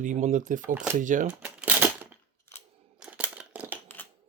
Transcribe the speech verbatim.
czyli monety w oksydzie.